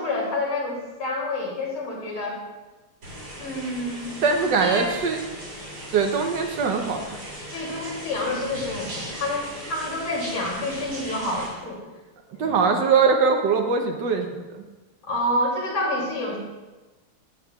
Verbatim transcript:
或者它的那种香味，但是我觉得，嗯，但是感觉吃，对，冬天吃很好看。对，冬天吃羊肉真的是，他们他们都在讲对身体有好处。就好像是说要跟胡萝卜一起炖什么的。哦，这个到底是有